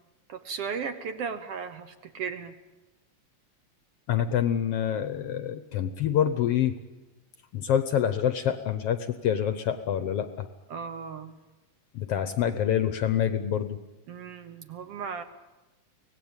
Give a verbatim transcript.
طب شوية كده وهفتكرها. انا كان آه، كان في برضو ايه، مسلسل اشغال شقه، مش عارف شفتي اشغال شقه ولا لا؟ اه. بتاع اسماء جلال وهشام ماجد برضو. امم هما